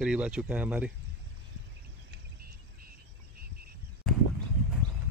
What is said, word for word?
करीब आ चुका है हमारे।